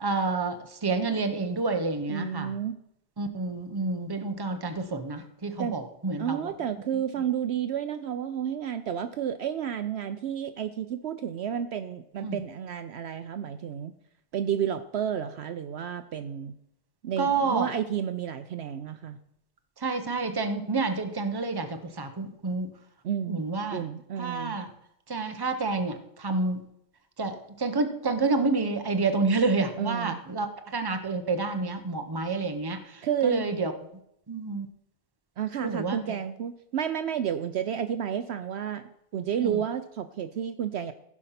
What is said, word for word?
เอ่อเสียเงินเรียนเองด้วยอะไรอย่างอืเงี้ยค่ะม อืมอืมเป็นองค์การการกุศลนะที่เขาแต่บอกเหมือนอ๋อเราอะแต่คือฟังดูดีด้วยนะคะว่าเขาให้งานแต่ว่าคือไอ้งานงานที่ไอทีที่พูดถึงเนี่ยมันเป็นมันเป็นอืมงานอะไรคะหมายถึงเป็น developer เหรอคะหรือว่าเป็นในก็ เพราะว่าไอทีมันมีหลายแขนงอะค่ะใช่ใช่แจงเนี่ยแจงแจงก็เลยอยากจะปรึกษาคุณคุณอืมหญิงว่าอุ่นเออถ้าแจงถ้าแจงเนี่ยทำจะแจงก็แจงก็ยังไม่มีไอเดียตรงเนี้ยเลยอะเอว่าอเราจะพัฒนาตัวเองไปด้านเนี้ยเหมาะไหมอะไรอย่างเงี้ยคือ ก็เลยเดี๋ยวอืมอ่าค่ะค่ะคุณแจหรือว่าไงงพูดไม่ไม่ไม่เดี๋ยวอุ่นจะได้อธิบายให้ฟังว่าอุ่นจะได้รู้ว่าอืมขอบเขตที่คุณแจงอยาก